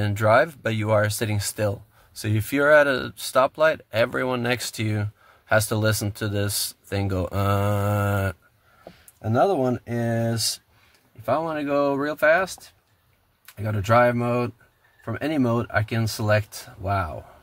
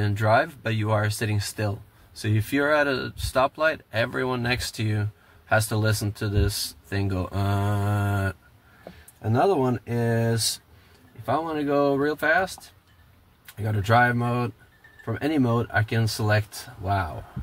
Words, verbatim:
and drive, but you are sitting still. So if you're at a stoplight, everyone next to you has to listen to this thing go, uh. Another one is, if I want to go real fast, I go to drive mode. From any mode, I can select wow.